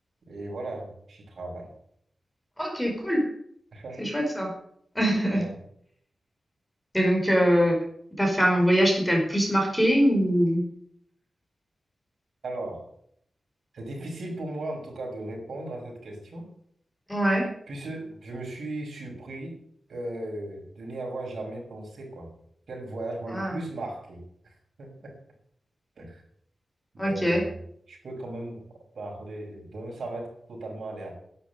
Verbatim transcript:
Et voilà, j'y travaille. Ok, cool. C'est chouette ça. Ouais. Et donc, euh, t'as fait un voyage qui t'a le plus marqué ou... Alors, c'est difficile pour moi en tout cas de répondre à cette question, Ouais. puisque je me suis surpris euh, de n'y avoir jamais pensé, quoi. Quel voyage m'a le Ah, plus marqué? Mais ok. euh, je peux quand même parler, donc ça va être totalement aléatoire.